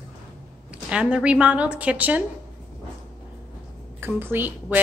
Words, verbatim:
And the remodeled kitchen, complete with